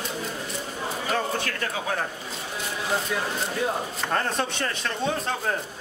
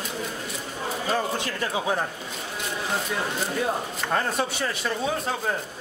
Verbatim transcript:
راه كلشي حداك اخويا راه. انا صوب الشرقوه صوب